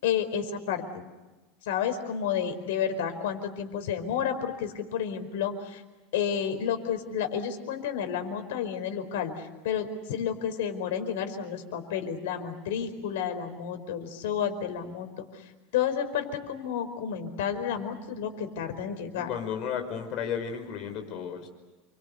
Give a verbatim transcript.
eh, esa parte, ¿sabes? Como de, de verdad cuánto tiempo se demora, porque es que, por ejemplo, eh, lo que es la- ellos pueden tener la moto ahí en el local, pero si lo que se demora en llegar son los papeles, la matrícula de la moto, el S O A T de la moto, toda esa parte como documental de la moto es lo que tarda en Y llegar. cuando uno la compra ya viene incluyendo todo eso.